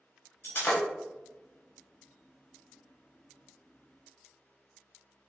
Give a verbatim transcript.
(no speech)